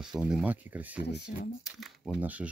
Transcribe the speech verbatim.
Вон и маки красивые. Вон наши